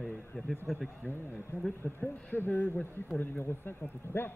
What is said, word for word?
Et qui a fait cette réflexion et plein d'autres bons chevaux. Voici pour le numéro cinquante-trois.